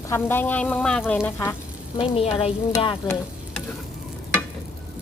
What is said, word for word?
ทำได้ง่ายมากๆเลยนะคะไม่มีอะไรยุ่งยากเลย